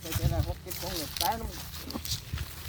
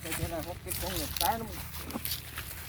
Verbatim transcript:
แต่จะได้หกเจ็ดคงเหลือตายน้ำ